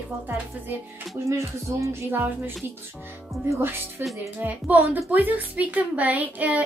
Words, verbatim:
voltar a fazer os meus resumos e lá os meus títulos como eu gosto de fazer, não é? Bom, depois eu recebi também uh,